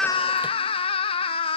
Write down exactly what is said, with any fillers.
(no speech)